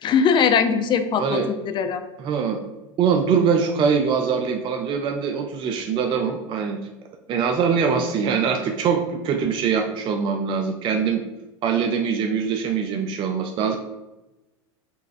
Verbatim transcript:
Herhangi bir şey Hani patlatabilir her an. ha ulan dur ben şu Kaya'yı bir azarlayayım falan diyor. Ben de otuz yaşında adamım. Hani beni azarlayamazsın yani artık çok kötü bir şey yapmış olmam lazım. Kendim halledemeyeceğim, yüzleşemeyeceğim bir şey olması lazım.